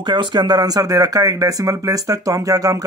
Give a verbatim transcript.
okay, उसके अंदर answer दे रखा है एक डेसिमल प्लेस तक, तो हम क्या काम